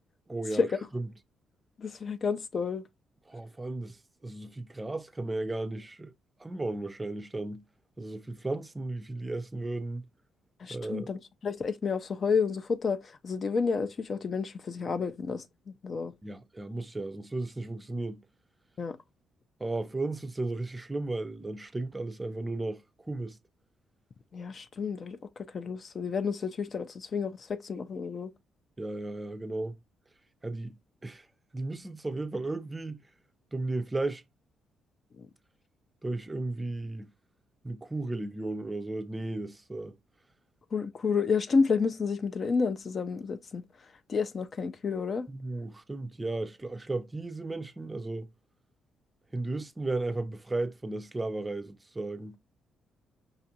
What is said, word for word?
Oh Das ja, wäre ganz, stimmt. das wär ganz toll. Boah, vor allem das, also so viel Gras kann man ja gar nicht anbauen wahrscheinlich dann. Also so viel Pflanzen, wie viel die essen würden. Ja, Äh, stimmt, da muss man vielleicht echt mehr auf so Heu und so Futter. Also die würden ja natürlich auch die Menschen für sich arbeiten lassen. So, ja, ja, muss ja, sonst würde es nicht funktionieren. ja. Aber für uns wird es dann so richtig schlimm, weil dann stinkt alles einfach nur nach Kuhmist. Ja, stimmt, da habe ich auch gar keine Lust zu. Die werden uns natürlich dazu zwingen, auch das wegzumachen oder so. Ja, ja, ja, genau. Ja, die, die müssen es auf jeden Fall irgendwie dominieren. Vielleicht durch irgendwie eine Kuhreligion oder so. Nee, das, äh, Cool, cool. Ja, stimmt, vielleicht müssen sie sich mit den Indern zusammensetzen. Die essen doch keine Kühe, oder? uh, stimmt, ja. Ich glaube, ich glaub, diese Menschen, also Hinduisten, werden einfach befreit von der Sklaverei sozusagen.